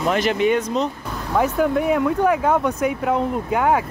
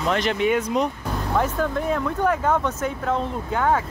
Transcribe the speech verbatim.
Manja mesmo. Mas também é muito legal você ir para um lugar